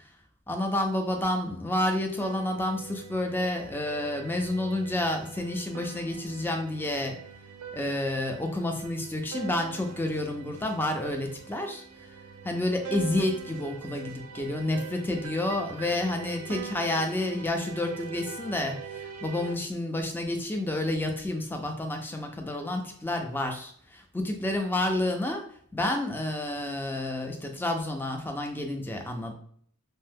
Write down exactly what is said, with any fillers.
Anadan babadan variyeti olan adam sırf böyle e, mezun olunca seni işin başına geçireceğim diye e, okumasını istiyor kişi. Ben çok görüyorum burada. Var öyle tipler. Hani böyle eziyet gibi okula gidip geliyor. Nefret ediyor ve hani tek hayali ya şu dört yıl geçsin de babamın işinin başına geçeyim de öyle yatayım sabahtan akşama kadar olan tipler var. Bu tiplerin varlığını ben e, işte Trabzon'a falan gelince anladım.